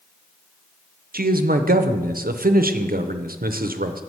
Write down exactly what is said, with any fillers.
She is my governess, a finishing governess, Missus Russell.